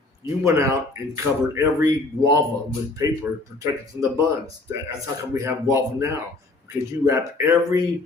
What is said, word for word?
you went out and covered every guava with paper, protected from the bugs. That, that's how come we have guava now, because you wrapped every